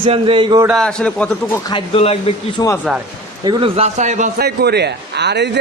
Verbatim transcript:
যে এই গরুটা আসলে কতটুকু খাদ্য লাগবে কিছু মাছ আর এগুলো যাচাই বাছাই করে আর এই যে